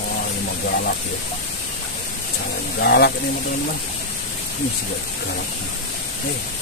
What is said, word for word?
Wah, ini mah galak ya. Cara galak ini teman-teman. Ini sudah galak. Hei.